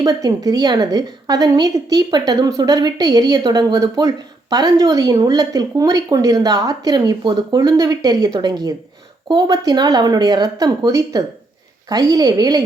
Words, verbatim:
தீபத்தின் திரியானது அதன் மீது தீப்பட்டதும் சுடர்விட்டு எரிய தொடங்குவது போல் பரஞ்சோதியின் உள்ளத்தில் குமரிக் கொண்டிருந்த ஆத்திரம் இப்போது கொழுந்துவிட்டு எரிய தொடங்கியது. கோபத்தினால் அவனுடைய இரத்தம் கொதித்தது. கையிலே வேலை